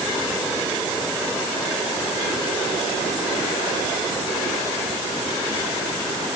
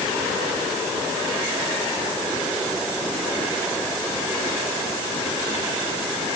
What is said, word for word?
(no speech)